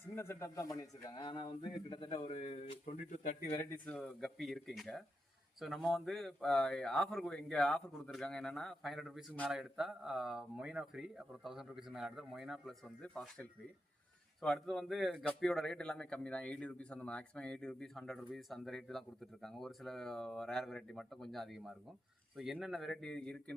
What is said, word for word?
சின்ன செட்டப் தான் பண்ணி வச்சிருக்காங்க. ஆனால் வந்து கிட்டத்தட்ட ஒரு டுவெண்ட்டி டு தேர்ட்டி வெரைட்டிஸ் கப்பி இருக்கு இங்கே. ஸோ நம்ம வந்து ஆஃபர் இங்கே ஆஃபர் கொடுத்துருக்காங்க. என்னன்னா ஃபைவ் ஹண்ட்ரட் ருபீஸ்க்கு மேலே எடுத்தால் மொயினா ஃப்ரீ, அப்புறம் தௌசண்ட் ருபீஸ்க்கு மேலே எடுத்தால் மொயினா ப்ளஸ் வந்து பாஸ்டல் ஃப்ரீ. ஸோ அடுத்து வந்து கப்பியோட ரேட் எல்லாமே கம்மி தான். எயிட்டி ருபீஸ் அந்த maximum eighty rupees hundred rupees அந்த ரேட்டு தான் கொடுத்துட்ருக்காங்க. ஒரு சில ரேர் வெரைட்டி மட்டும் கொஞ்சம் அதிகமாக இருக்கும். ஸோ என்னென்ன வெரைட்டி இருக்குன்னு